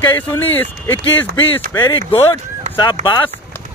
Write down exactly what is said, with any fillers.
इक्कीस उन्नीस इक्कीस बीस वेरी गुड शाबाश।